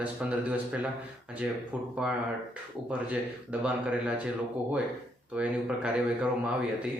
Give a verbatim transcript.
દસ પંદર દિવસ પહેલાં જે ફૂટપાથ ઉપર જે દબાણ કરેલા જે લોકો હોય તો એની ઉપર કાર્યવાહી કરવામાં આવી હતી.